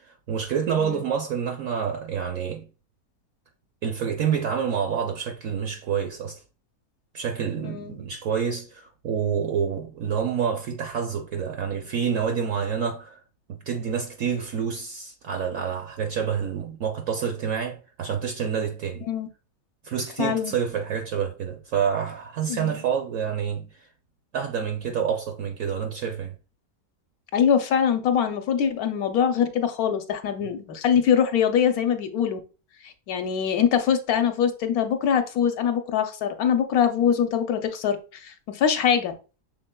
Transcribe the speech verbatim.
ومشكلتنا برضه في مصر إن إحنا يعني الفرقتين بيتعاملوا مع بعض بشكل مش كويس أصلا، بشكل مم. مش كويس. و- واللي هم في تحزب كده، يعني في نوادي معينة بتدي ناس كتير فلوس على على حاجات شبه مواقع التواصل الاجتماعي عشان تشتري النادي التاني. مم. فلوس كتير فعلا. تتصرف في حاجات شبه كده، فحاسس يعني مم. الحوار يعني أهدى من كده وأبسط من كده، ولا أنت شايف إيه؟ ايوه فعلا طبعا، المفروض يبقى الموضوع غير كده خالص، ده احنا بنخلي فيه روح رياضيه زي ما بيقولوا. يعني انت فزت انا فزت، انت بكره هتفوز انا بكره هخسر، انا بكره هفوز وانت بكره تخسر، ما فيهاش حاجه.